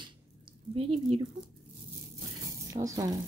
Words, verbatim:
Very beautiful. It's also